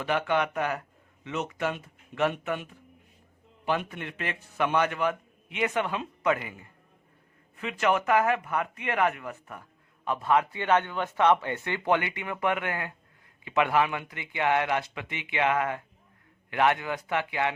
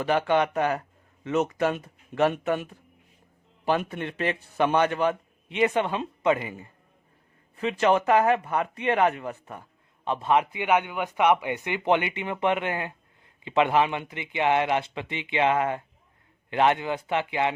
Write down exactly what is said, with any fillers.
मुद्दा का आता है लोकतंत्र, गणतंत्र, पंथ निरपेक्ष, समाजवाद, ये सब हम पढ़ेंगे। फिर चौथा है भारतीय राज्य व्यवस्था। अब भारतीय राज्य व्यवस्था आप ऐसे ही पॉलिटी में पढ़ रहे हैं कि प्रधानमंत्री क्या है, राष्ट्रपति क्या है, राज्य व्यवस्था क्या है,